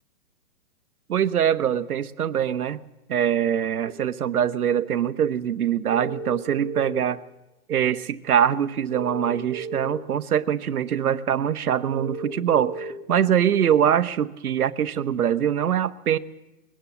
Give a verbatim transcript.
Pois é, brother, tem isso também, né? É, a seleção brasileira tem muita visibilidade, então se ele pegar é, esse cargo e fizer uma má gestão, consequentemente ele vai ficar manchado no mundo do futebol. Mas aí eu acho que a questão do Brasil não é apenas